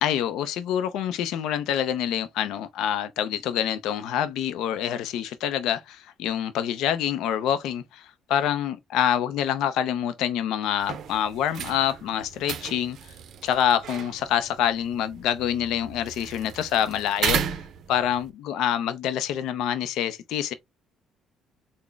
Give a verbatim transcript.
Ay oo, siguro kung sisimulan talaga nila yung ano, ah, tawag dito, ganitong hobby or ehersisyo talaga, yung pagjo-jogging or walking, parang, ah, 'wag nilang kakalimutan yung mga, mga warm up, mga stretching, tsaka kung saka-sakaling mag gagawin nila yung ehersisyo na 'to sa malayo, parang gu ah, magdala sila ng mga necessities, eh.